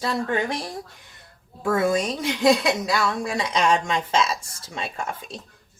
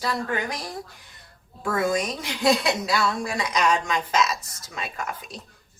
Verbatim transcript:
done brewing, brewing, and now I'm going to add my fats to my coffee.